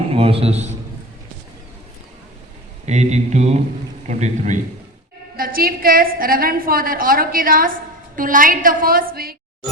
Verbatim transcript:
verses eighty-two twenty-three. The chief guest, Reverend Father Arokidas, to light the first week.